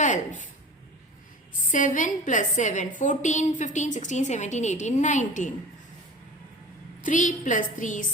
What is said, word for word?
twelve. seven plus seven, fourteen, fifteen, sixteen, seventeen, eighteen, nineteen. three plus three is